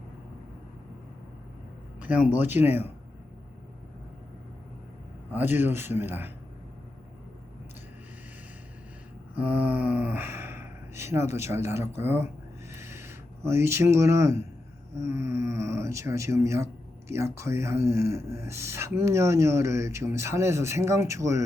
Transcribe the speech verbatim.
그냥 멋지네요. 아주 좋습니다. 어, 신화도 잘 달았고요. 어, 이 친구는 어, 제가 지금 약, 약 거의 한 삼 년여를 지금 산에서 생강축을